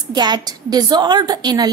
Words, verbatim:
get dissolved in a